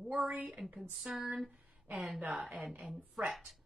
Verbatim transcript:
worry and concern and, uh, and, and fret